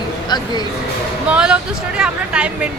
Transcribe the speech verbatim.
Agree. Moral of the story, আমরা time maintain